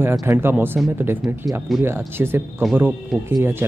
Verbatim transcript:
यार ठंड का मौसम है तो डेफिनेटली आप पूरे अच्छे से कवर अप होके या